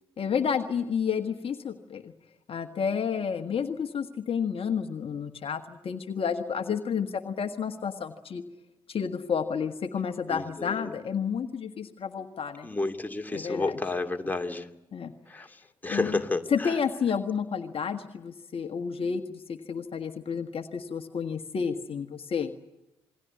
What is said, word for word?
É verdade, e e é difícil, eh, até mesmo pessoas que têm anos no no teatro têm dificuldade às vezes, por exemplo, se acontece uma situação que te tira do foco ali, você começa a dar risada, Uhum. é muito difícil pra voltar, né. Muito É difícil verdade. voltar, é verdade. É. E você tem, assim, alguma qualidade que você ou um jeito de ser que você gostaria, assim, por exemplo, que as pessoas conhecessem você?